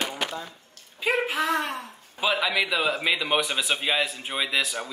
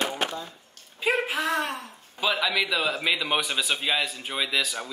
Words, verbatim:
One more time. PewDiePie! But I made the made the most of it, so if you guys enjoyed this, uh, we